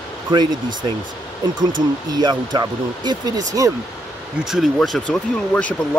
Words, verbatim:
created these things. In kuntum iyyahu ta'budun. If it is him you truly worship. So if you worship Allah